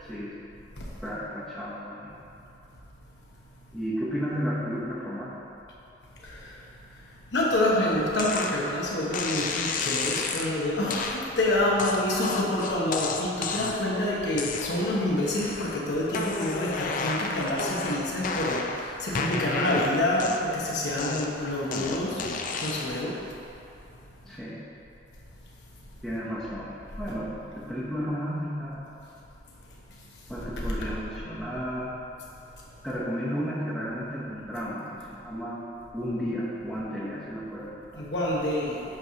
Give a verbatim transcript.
Sì, beh, facciamo. ¿Y qué opinas de la columna romana? No te lo preguntaba porque me hace muy difícil. Te amo y sufro por tu amor. Y tú te das cuenta de que son unos imbéciles porque todo el tiempo que ellos están para darse felices, pero se complicaron la vida porque se hacían los muros con su ego. Sí, tienes razón. Bueno, la película romántica, pues te podría mencionar. Te recomiendo una que realmente es un drama, se llama Un Día, One Day, así me acuerdo. One Day.